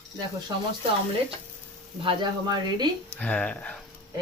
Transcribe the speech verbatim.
দেখো সমস্ত অমলেট ভাজা আমার রেডি। হ্যাঁ